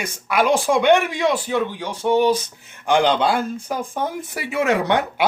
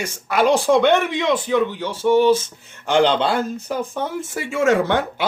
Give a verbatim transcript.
A los soberbios y orgullosos, alabanzas al Señor, hermano.